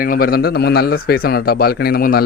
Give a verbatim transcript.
വരുന്നുണ്ട്. നമുക്ക് നല്ല സ്പേസ് ആണ് കേട്ടോ. ബാൽക്കണി നമുക്ക് നല്ല